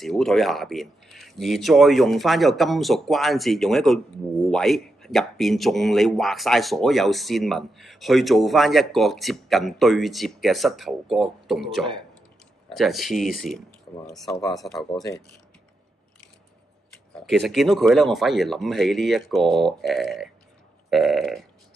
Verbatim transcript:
小腿下邊，而再用翻一個金屬關節，用一個弧位入邊仲你畫晒所有線紋，去做翻一個接近對接嘅膝頭哥動作，即係黐線。咁啊，收翻膝頭哥先。其實見到佢咧，我反而諗起呢、這、一個誒誒。呃呃